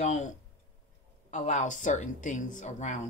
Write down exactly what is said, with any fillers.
don't allow certain things around